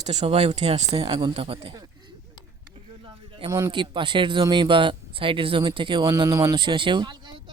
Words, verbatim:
তো সবাই উঠে আসছে আগুন তাপাতে। এমনকি পাশের জমি বা সাইডের জমি থেকে অন্যান্য মানুষ এসেও